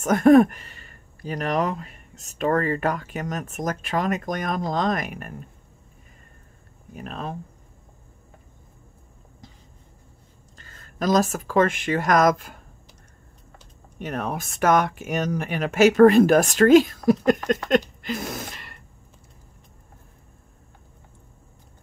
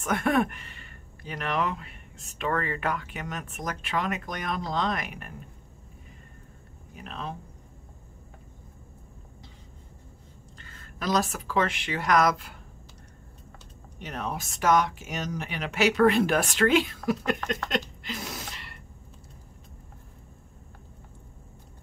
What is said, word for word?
You know, store your documents electronically online, and, you know, unless, of course, you have, you know, stock in, in a paper industry.